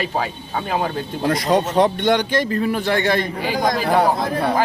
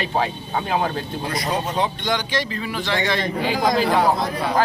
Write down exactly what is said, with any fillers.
পাই। আমি আমার ব্যক্তিগত সব সব ডিলারকেই বিভিন্ন জায়গায় এইভাবে দেওয়া হয়।